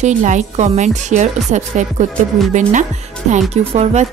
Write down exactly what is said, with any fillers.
Like comment share ও subscribe করতে ভুলবেন না। Thank you for watching.